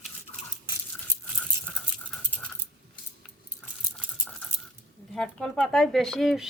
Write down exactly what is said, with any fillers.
ঘাটকল পাতায় বেশি